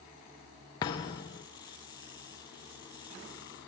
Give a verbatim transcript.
(no speech)